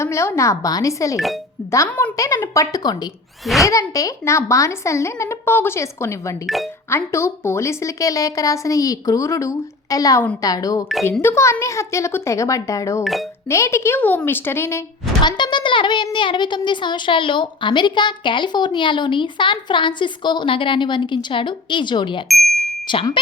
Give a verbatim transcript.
లో నా బానిసలే. దమ్ముంటే నన్ను పట్టుకోండి, లేదంటే నా బానిసల్ని నన్ను పోగు చేసుకొనివ్వండి అంటూ పోలీసులకే లేఖ రాసిన ఈ క్రూరుడు ఎలా ఉంటాడో, ఎందుకు అన్ని హత్యలకు తెగబడ్డాడో నేటికి ఓ మిస్టరీనే. పంతొమ్మిది వందల అరవై ఎనిమిది అరవై తొమ్మిది సంవత్సరాల్లో అమెరికా కాలిఫోర్నియాలోని శాన్ ఫ్రాన్సిస్కో నగరాన్ని వణికించాడు ఈ జోడియాక్. చంపే